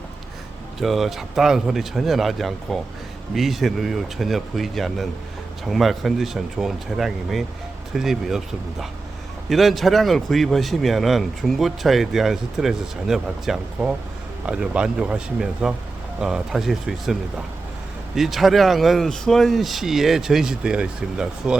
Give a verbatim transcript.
저 잡다한 소리 전혀 나지 않고 미세 누유 전혀 보이지 않는 정말 컨디션 좋은 차량임에 틀림이 없습니다. 이런 차량을 구입하시면은 중고차에 대한 스트레스 전혀 받지 않고 아주 만족하시면서 어, 타실 수 있습니다. 이 차량은 수원시에 전시되어 있습니다. 수원